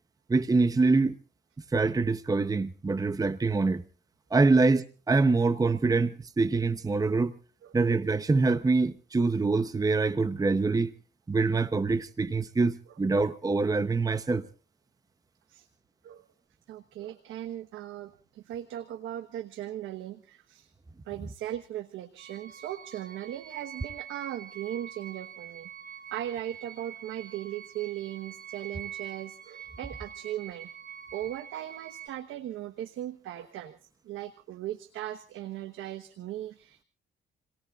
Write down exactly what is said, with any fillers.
which initially felt discouraging, but reflecting on it, I realized I am more confident speaking in smaller group. That reflection helped me choose roles where I could gradually build my public speaking skills without overwhelming myself. Okay, and uh, if I talk about the journaling and self reflection, so journaling has been a game changer for me. I write about my daily feelings, challenges, and achievement. Over time, I started noticing patterns like which task energized me